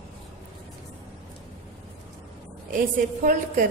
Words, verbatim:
ऐसे फोल्ड कर